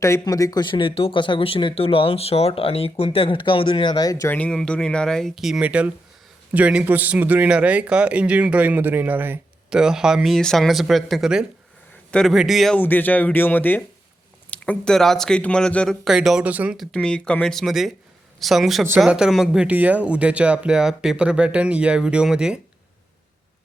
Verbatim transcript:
टाईपमध्ये क्वेश्चन येतो, कसा क्वेश्चन येतो, लॉंग शॉर्ट आणि कोणत्या घटकामधून येणार आहे, जॉईनिंगमधून येणार आहे की मेटल जॉईनिंग प्रोसेसमधून येणार आहे का इंजिनिअरिंग ड्रॉईंगमधून येणार आहे, तर हा मी सांगण्याचा प्रयत्न करेल. तर भेटूया उद्याच्या व्हिडिओमध्ये. तर आज काही तुम्हाला जर काही डाऊट असेल तर तुम्ही कमेंट्समध्ये सांगू शकता. तर मग भेटूया उद्याच्या आपल्या पेपर पॅटर्न या व्हिडिओमध्ये.